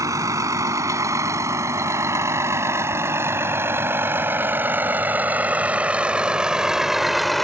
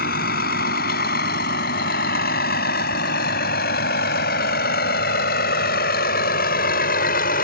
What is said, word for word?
(no speech)